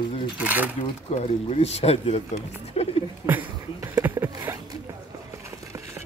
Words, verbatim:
ibikorwa by'ubutwari ngo rishakira tamusitari